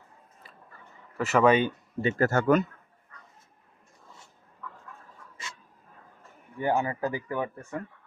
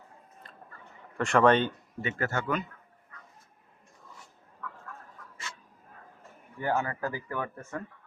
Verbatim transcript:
তো সবাই দেখতে থাকুন। যে আনারটা দেখতে পারতেছেন